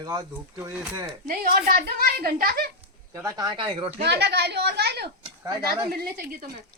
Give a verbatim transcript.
धूप की वजह से नहीं। और डाल दो, घंटा से क्या था? कहाँ कहाँ रोटी गाना गा लो और गा लो, मिलने चाहिए तुम्हें।